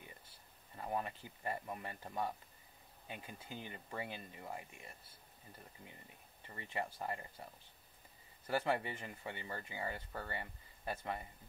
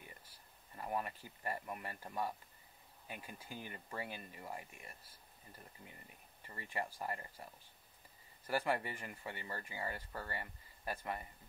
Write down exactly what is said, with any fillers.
ideas. And I want to keep that momentum up and continue to bring in new ideas into the community, to reach outside ourselves. So that's my vision for the Emerging Artists Program. That's my